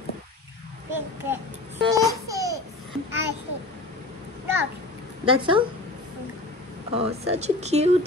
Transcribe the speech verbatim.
That's all? Oh, such a cute